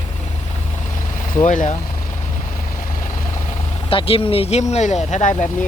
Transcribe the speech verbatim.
สวยแล้วตากิมนี่ยิ้มเลยแหละถ้าได้แบบนี้